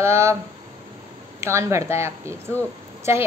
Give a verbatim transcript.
कान भरता है आपकी। सो चाहे